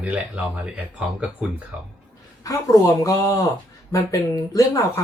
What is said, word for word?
นี่แหละเรามารีแอคพร้อมกับคุณเขาภาพรวมก็มันเป็นเรื่องราวความ